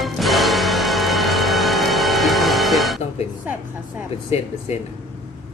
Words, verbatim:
เส้นต้องเป็นแซ่บค่ะแซ่บเป็นเส้นเป็นเส้น